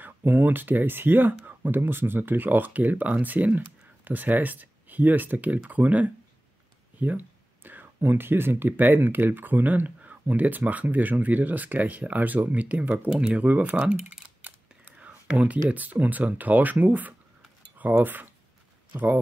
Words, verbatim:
Und der ist hier und der muss uns natürlich auch gelb ansehen. Das heißt, hier ist der gelb-grüne, hier, und hier sind die beiden gelb-grünen. Und jetzt machen wir schon wieder das gleiche. Also mit dem Waggon hier rüberfahren und jetzt unseren Tauschmove rauf, rauf.